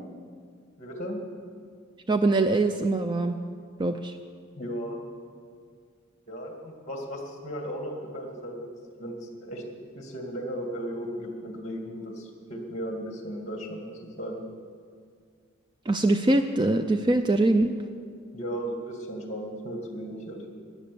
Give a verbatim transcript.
Wie bitte? Ich glaube, in L A ist immer warm, glaube ich. Ja. Ja, und was, was mir halt auch noch gefällt, ist halt, wenn es echt ein bisschen längere Perioden gibt mit Regen, das fehlt mir ein bisschen in Deutschland, muss ich sagen. Ach so, dir fehlt, äh, dir fehlt der Regen. Ja, so ein bisschen schon, ist mir zu wenig halt.